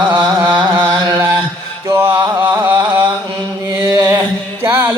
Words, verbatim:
จวง